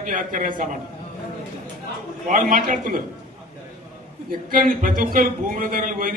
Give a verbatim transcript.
యాదకరేసామని వాళ్ళు మాట్లాడుతున్నారు. ఎక్కడి ప్రతి ఒక్కరు భూముల ధరలు పోయి